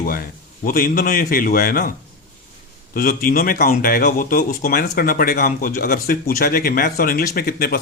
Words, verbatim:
हुआ है, वो तो इन दोनों में फेल हुआ है ना, तो जो तीनों में काउंट आएगा वो तो उसको माइनस करना पड़ेगा हमको। अगर सिर्फ पूछा जाए कि मैथ्स और इंग्लिश में कितने